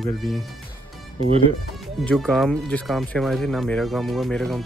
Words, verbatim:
कर दिए। और जो काम जिस काम से हमारे थे ना मेरा काम हुआ, मेरा काम